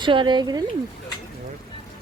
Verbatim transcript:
Şu araya girelim mi?